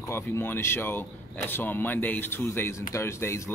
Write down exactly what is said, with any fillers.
Coffee Morning Show. That's on Mondays, Tuesdays, and Thursdays.